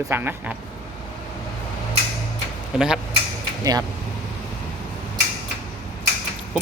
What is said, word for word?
ฟังนะนะครับเห็นไหมครับนี่ครับผม